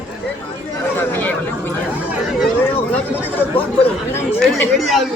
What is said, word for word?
Ini